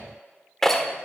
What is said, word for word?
(no speech)